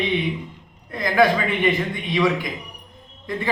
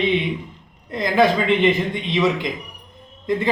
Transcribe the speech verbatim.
Endorsement చేసింది ఈ వరకే. ఎందుకంటే